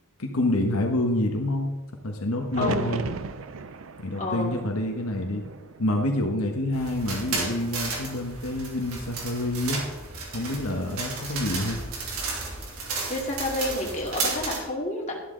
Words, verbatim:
Cái cung điện Hải Vương gì đúng không? Chắc là sẽ nốt vô. Ừ. Ngày đầu ừ. tiên chắc là đi cái này đi. Mà ví dụ ngày thứ hai mà ví dụ đi qua cái bên cái Vin Safari á, không biết là ở đó có cái gì không? Vin Safari thì kiểu ở đó là thú,